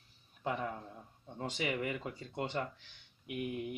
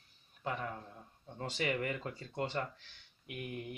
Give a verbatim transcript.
para, no sé, ver cualquier cosa. Y,